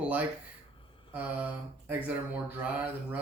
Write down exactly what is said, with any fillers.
like uh, eggs that are more dry than rough.